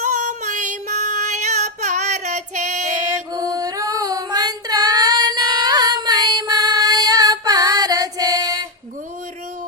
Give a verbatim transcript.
મહિમા અપાર છે ગુરુ મંત્રના મહિમા અપાર છે ગુરુ